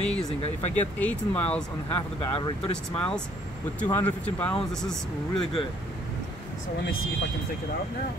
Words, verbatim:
amazing. If I get eighteen miles on half of the battery, thirty-six miles with two hundred fifteen pounds, this is really good. So let me see if I can take it out now.